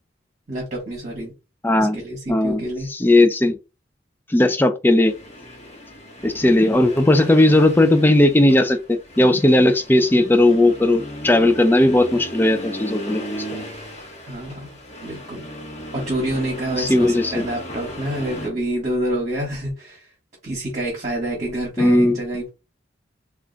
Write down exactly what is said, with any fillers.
Laptop नहीं, sorry, हाँ इसके लिए, सीपीयू हाँ, के लिए। ये डेस्कटॉप के लिए, इसीलिए। और ऊपर से कभी जरूरत पड़े तो कहीं लेके नहीं जा सकते, या उसके लिए अलग स्पेस ये करो वो करो, ट्रैवल करना भी बहुत मुश्किल हो जाता है चीजों को लेकर उसका। हाँ, बिल्कुल। और चोरी होने का इसी वैसे हो वजह सकता है से। लैपटॉप ना, अगर कभी इधर उधर हो गया। तो पीसी का एक फायदा है कि घर पे एक हम्म। जगह ही